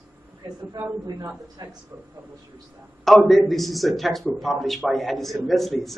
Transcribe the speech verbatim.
Okay, so probably not the textbook publisher's stuff. Oh, this is a textbook published by Addison Wesley.